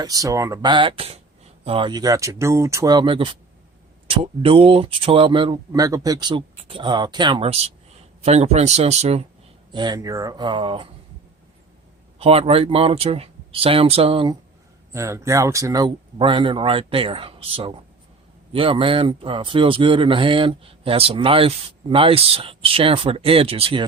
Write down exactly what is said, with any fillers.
So on the back, uh, you got your dual twelve mega, dual twelve megapixel uh, cameras, fingerprint sensor, and your uh, heart rate monitor, Samsung and Galaxy Note branding right there. So yeah, man, uh, feels good in the hand. Has some nice, nice chamfered edges here